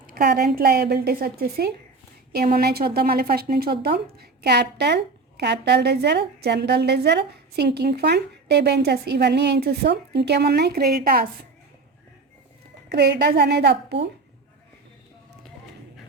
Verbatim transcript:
Current liabilities వచ్చేసి ఏమున్నాయి చూద్దాం. మళ్ళీ ఫస్ట్ నుంచి చూద్దాం. Capital, capital reserve, general reserve, sinking fund, debentures, ఇవన్నీ ఏం చూస్తాం. ఇంకేమున్నాయి, క్రెడిటార్స్. క్రెడిటార్స్ అనేది అప్పు.